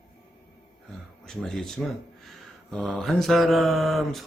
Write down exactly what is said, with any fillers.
보시면 아시겠지만 어, 한 사람